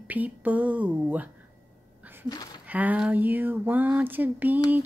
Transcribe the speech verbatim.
people how you want to be